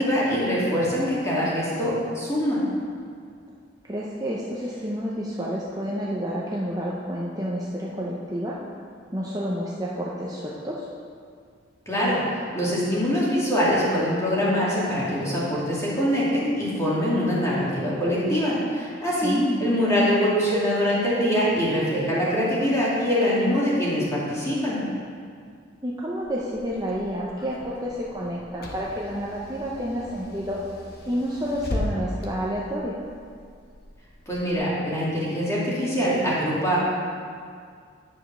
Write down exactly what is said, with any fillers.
y refuerzan que cada gesto suma. ¿Crees que estos estímulos visuales pueden ayudar a que el mural cuente una historia colectiva, no solo muestre aportes sueltos? Claro, los estímulos visuales pueden programarse para que los aportes se conecten y formen una narrativa colectiva. Así, el mural evoluciona durante el día y refleja la creatividad y el ánimo de quienes participan. ¿Y cómo decide la I A qué aportes se conectan para que la narrativa tenga sentido y no solo sea una mezcla aleatoria? Pues mira, la inteligencia artificial agrupa